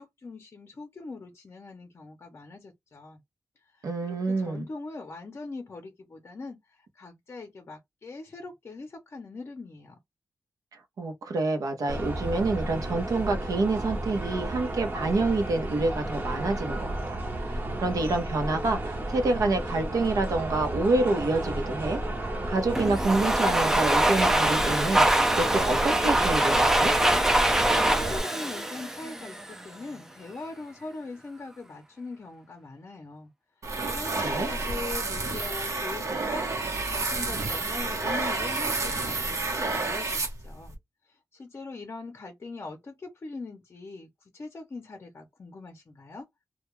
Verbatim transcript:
가족 중심 소규모로 진행하는 경우가 많아졌죠. 이렇게 음. 전통을 완전히 버리기보다는 각자에게 맞게 새롭게 해석하는 흐름이에요. 어, 그래, 맞아. 요즘에는 이런 전통과 개인의 선택이 함께 반영이 된 의뢰가 더 많아지는 것 같아. 그런데 이런 변화가 세대 간의 갈등이라던가 오해로 이어지기도 해. 가족이나 공동체 안에서 의견이 다를 때는 보통 어떻게 조율을 하지? 세대 간의 의견 차이가 있을 때는 대화로 서로의 생각을 맞추는 경우가 많아요. 이런 그래? 시기에도 문제와 계획에서 자신과 변화의 의미를 함께 다시 말할 수 있죠. 실제로 이런 갈등이 어떻게 풀리는지 구체적인 사례가 궁금하신가요?